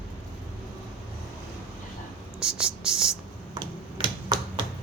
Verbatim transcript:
Çıt çıt çıt.